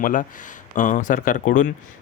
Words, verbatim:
मला सरकारकडून